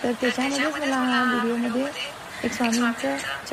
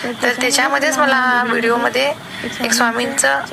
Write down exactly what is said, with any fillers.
तर त्याच्यामध्येच मला व्हिडिओमध्ये एक स्वामींचं